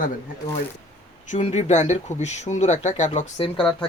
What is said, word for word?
চুনরি ব্র্যান্ডের খুবই সুন্দর একটা ক্যাটালগ, সেম কালার থাকে।